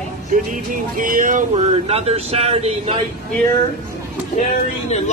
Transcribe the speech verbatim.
Good evening to you. We're another Saturday night here, caring and